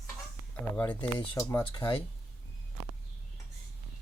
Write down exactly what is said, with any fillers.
আমরা বাড়িতে এই সব মাছ খাই।